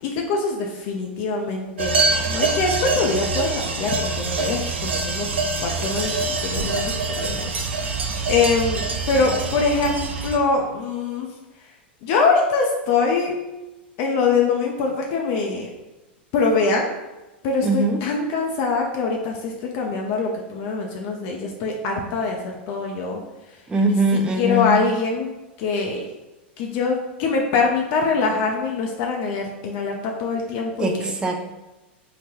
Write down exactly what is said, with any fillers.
y qué cosas definitivamente no. Es que después la vida puede cambiar porque somos personas diferentes. Eh, pero, por ejemplo, mmm, yo ahorita estoy en lo de no me importa que me provean, pero estoy uh-huh. tan cansada que ahorita sí estoy cambiando a lo que tú me mencionas de ya estoy harta de hacer todo yo. Uh-huh, y sí uh-huh. quiero a alguien que, que yo que me permita relajarme y no estar en, el, en alerta todo el tiempo. Exacto.